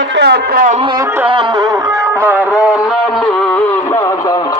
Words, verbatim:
కముతము మరణమే బాధ